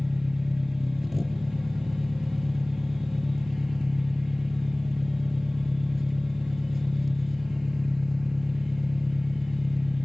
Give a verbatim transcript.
(no speech)